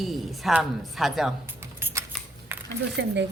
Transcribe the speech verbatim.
이, 삼, 사 점. 하나, 둘, 셋, 넷.